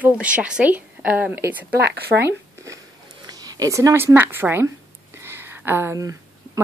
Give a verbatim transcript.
for the chassis, um, it's a black frame. It's a nice matte frame. Um,